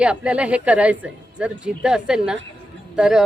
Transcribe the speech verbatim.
आपल्याला हे करायचं आहे. जर जिद्द असेल ना तर